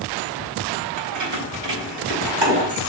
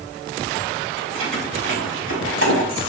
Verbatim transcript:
(no speech)